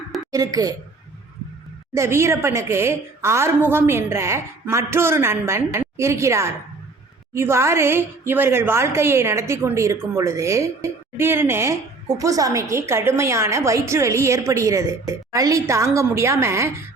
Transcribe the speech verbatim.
இருக்கு. இந்த வீரப்பனுக்கு ஆறுமுகம் என்ற மற்றொரு நண்பன் இருக்கிறார். இவ்வாறு இவர்கள் வாழ்க்கையை நடத்தி கொண்டு இருக்கும் பொழுது திடீர்னு குப்புசாமிக்கு கடுமையான வயிற்று வலி ஏற்படுகிறது. வலி தாங்க முடியாம